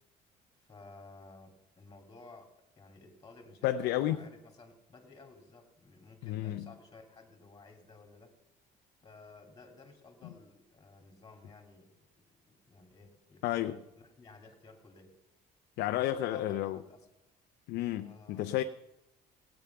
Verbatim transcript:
فالموضوع يعني الطالب مش بدري هيبقى قوي. عارف مثلا بدري قوي بالظبط، ممكن يبقى امم. صعب شويه يحدد هو عايز ده ولا ده. فده ده مش افضل آه، نظام يعني، يعني ايه ايوه. يبقى مبني على اختيار كليه. يعني رايك، الموضوع آه، بقى لو. اسهل. امم انت شايف